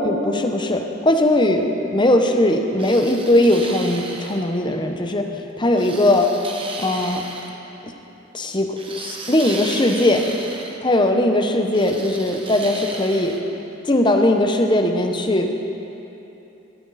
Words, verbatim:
不是不是，怪奇物语没有是没有一堆有超超能力的人，只是它有一个呃奇另一个世界，它有另一个世界，就是大家是可以进到另一个世界里面去